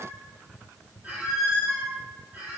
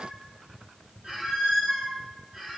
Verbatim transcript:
(no speech)